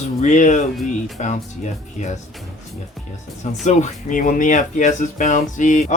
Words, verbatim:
Really bouncy F P S, bouncy F P S. That sounds so weird when the F P S is bouncy.